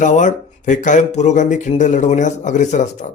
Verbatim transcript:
दावाड हे कायम पुरोगामी खिंड लढवण्यास अग्रेसर असतात.